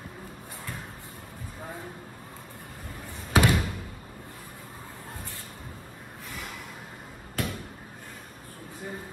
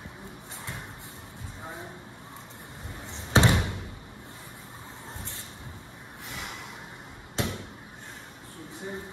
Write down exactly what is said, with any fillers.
Success.